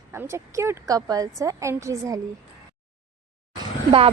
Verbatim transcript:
आमच्या cute कपलचं entry झाली. बाबा